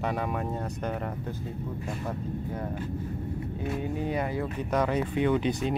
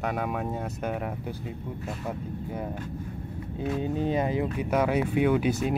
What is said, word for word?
tanamannya seratus ribu dapat tiga. Ini ayo kita review di sini.